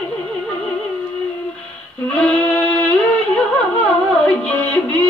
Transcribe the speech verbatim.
Rüya gibi